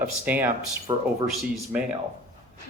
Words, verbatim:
of stamps for overseas mail.